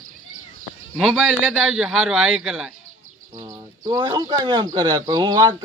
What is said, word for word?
Mobile લેતા આવજો, હારો હાઈ કલાક. તો શું કામ એમ કરે, હું વાત